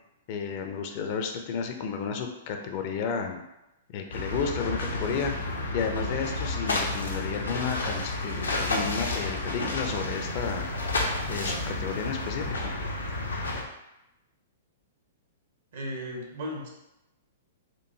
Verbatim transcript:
Eh, me gustaría saber si usted tiene así como alguna subcategoría eh, que le guste, alguna categoría. Y además de esto, si me recomendaría alguna, alguna eh, película sobre esta eh, subcategoría en específico. Eh, bueno,